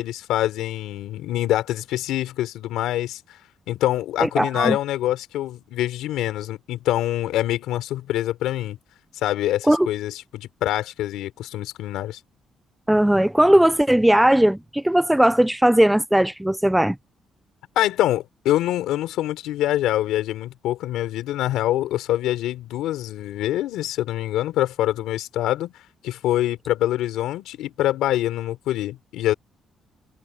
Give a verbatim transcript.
eles fazem em datas específicas e tudo mais. Então, a culinária é Legal. um negócio que eu vejo de menos. Então, é meio que uma surpresa pra mim, sabe? Essas Quando, coisas, tipo, de práticas e costumes culinários. aham. E quando você viaja, o que que você gosta de fazer na cidade que você vai? Ah, então, eu não, eu não sou muito de viajar. Eu viajei muito pouco na minha vida. Na real, eu só viajei duas vezes, se eu não me engano, para fora do meu estado, que foi para Belo Horizonte e para Bahia, no Mucuri. E